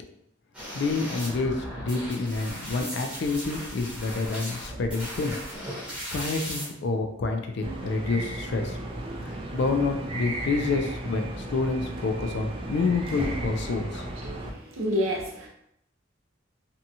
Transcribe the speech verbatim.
Being engaged deeply in an, one activity is better than spreading thin. Quality over quantity reduces stress. Burnout decreases when students focus on meaningful pursuits. Yes,